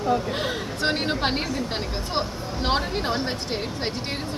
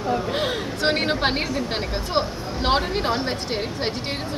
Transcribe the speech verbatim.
okay so నేను పన్నీర్ తింటాను ఇక్కడ so not only non vegetarians vegetarians